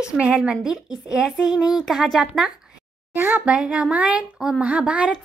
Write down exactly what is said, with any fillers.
महल मंदिर इसे ऐसे ही नहीं कहा जाता। यहाँ पर रामायण और महाभारत